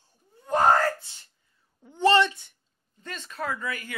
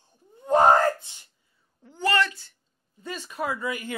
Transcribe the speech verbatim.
What? What? This card right here.